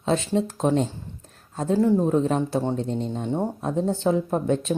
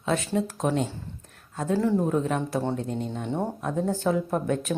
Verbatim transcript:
ಅರಿಶಿನದ ಕೊನೆ, ಅದನ್ನು ನೂರು ಗ್ರಾಮ್ ತೊಗೊಂಡಿದ್ದೀನಿ ನಾನು. ಅದನ್ನು ಸ್ವಲ್ಪ ಬೆಚ್ಚಗೆ